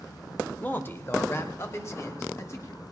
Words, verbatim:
Monty, the rat of its skins. That's it.